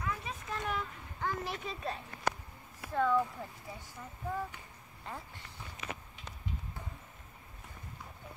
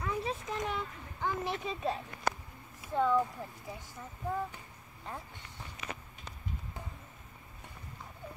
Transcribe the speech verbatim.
I'm just gonna um, make it good. So put this like a X.